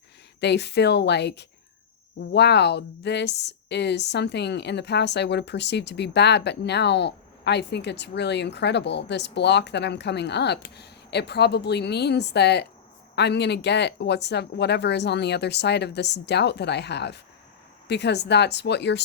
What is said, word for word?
They feel like, wow, this is something in the past I would have perceived to be bad, but now I think it's really incredible. This block that I'm coming up, it probably means that I'm going to get what's whatever is on the other side of this doubt that I have, because that's what you're